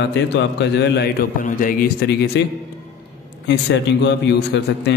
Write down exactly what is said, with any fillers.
आते हैं तो आपका जो है लाइट ओपन हो जाएगी इस तरीके से। इस सेटिंग को आप यूज़ कर सकते हैं।